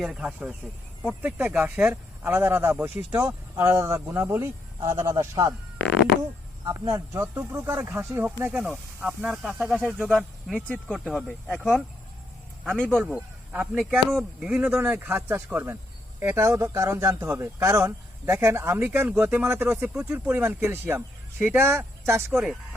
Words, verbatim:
এর ঘাস রয়েছে। প্রত্যেকটা ঘাসের আলাদা আলাদা বৈশিষ্ট্য, আলাদা আলাদা গুণাবলী, আলাদা আলাদা স্বাদ। কিন্তু আপনার যত প্রকার ঘাসই হোক না কেন, আপনার কাঁচা ঘাসের যোগান নিশ্চিত করতে হবে। এখন আমি বলবো আপনি কেন বিভিন্ন ধরনের ঘাস চাষ করবেন, এটাও কারণ জানতে হবে। কারণ দেখেন, আমেরিকান গুয়াতেমালাতে রয়েছে প্রচুর পরিমাণ ক্যালসিয়াম, সেটা চাষ করে